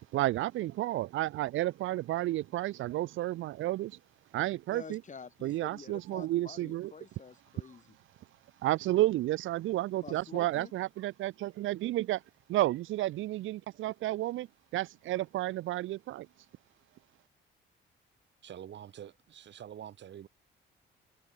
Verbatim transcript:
Like I've been called. I, I edify the body of Christ. I go serve my elders. I ain't That's perfect, cap. but He yeah, said I he still smoke edified the weed and body of cigarette. Christ. That's crazy. Absolutely, yes, I do. I go to. By That's why. That's smoking? what happened at that church when that demon got. No, you see that demon getting casted out that woman? That's edifying the body of Christ. Shalom to sh- shalom to everybody.